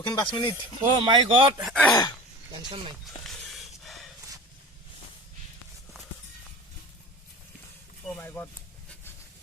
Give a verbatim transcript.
Mungkin pas menit. Oh my god. Langsung naik. Oh my god.